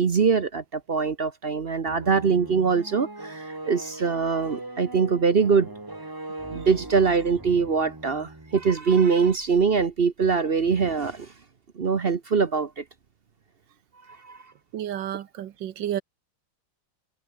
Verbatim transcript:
easier at a point of time. And Aadhaar linking also is, uh, I think, a very good digital identity. What uh, it has been mainstreaming, and people are very uh, you know helpful about it. Yeah, completely.